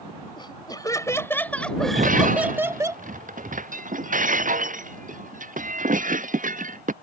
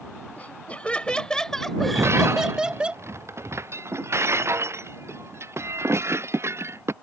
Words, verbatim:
(no speech)